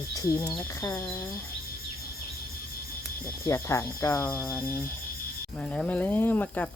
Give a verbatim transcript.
อีกทีนึงนะคะเดี๋ยวเคลียร์ฐานก่อนมาแล้วมาแล้วมากับ